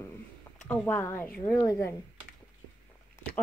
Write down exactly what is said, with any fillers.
Oh wow, that's really good.